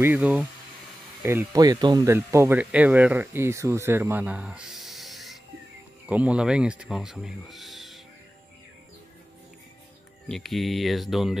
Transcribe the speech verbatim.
El polletón del pobre Ever y sus hermanas. ¿Cómo la ven, estimados amigos? Y aquí es donde